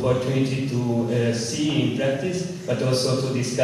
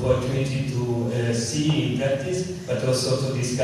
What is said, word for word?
opportunity to uh, see in practice, but also to discuss